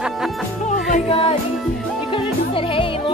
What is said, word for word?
Oh my god. You could have just said, hey, Lauren.